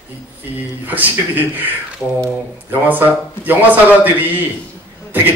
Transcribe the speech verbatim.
이, 이 확실히 어, 영화사 영화사가들이